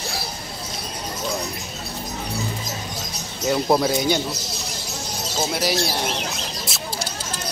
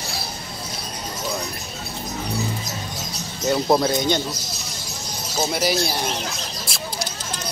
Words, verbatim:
Mayroong Pomeranian, oh. Pomeranian.